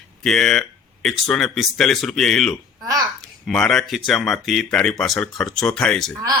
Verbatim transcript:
કે એકસો ને પિસ્તાલીસ રૂપિયા હેલું મારા ખીચામાંથી તારી પાછળ ખર્ચો થાય છે